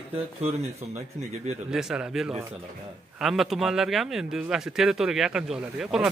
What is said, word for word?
to'rt ming so'mdan kuniga beriladi. Besalar, beriladi. Hamma tumanlargami endi o'sha territoriyaga yaqin joylarga?